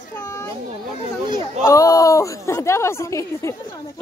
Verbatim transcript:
Oh, that was it.